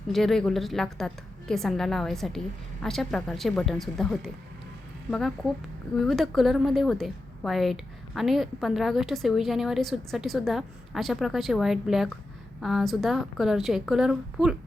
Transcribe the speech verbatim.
जे रेग्युलर लागतात केसांना लावायसाठी, अशा प्रकारचे बटनसुद्धा होते बघा. खूप विविध कलरमध्ये होते, व्हाईट आणि पंधरा ऑगस्ट सव्वीस जानेवारी सु साठी सुद्धा अशा प्रकारचे व्हाईट ब्लॅक सुद्धा कलरचे कलरफुल